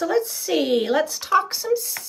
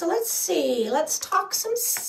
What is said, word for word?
So let's see, let's talk some